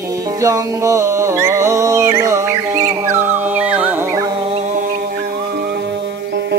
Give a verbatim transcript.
জঙ্গল